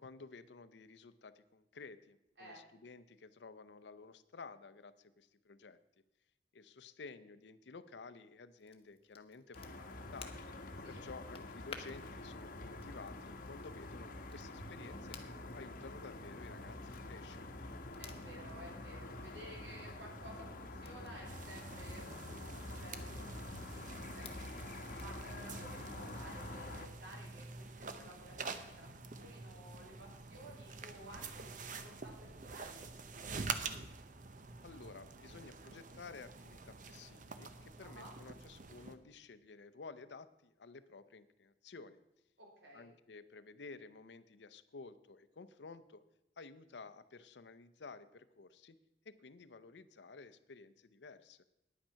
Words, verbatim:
quando vedono dei risultati concreti, come Eh, studenti che trovano la loro strada grazie a questi progetti. E il sostegno di enti locali e aziende chiaramente è fondamentale, perciò anche i docenti sono più motivati quando vedono che queste esperienze aiutano davvero i ragazzi a crescere. è vero, è vero. Vedere che qualcosa funziona è sempre molto bello. Ma eh, come si può fare per pensare che questa sia la vera vita? Meno le passioni o anche le circostanze naturali? Allora, bisogna progettare attività flessibili che permettono a Ah, ciascuno di scegliere ruoli adatti alle proprie inclinazioni. ok. Anche prevedere momenti di ascolto e confronto aiuta a personalizzare i percorsi e quindi valorizzare esperienze diverse.